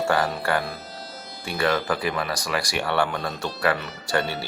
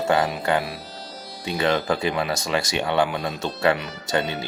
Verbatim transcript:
dipertahankan. Tinggal bagaimana seleksi alam menentukan janin